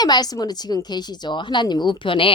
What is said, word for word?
말씀으로 지금 계시죠. 하나님 우편에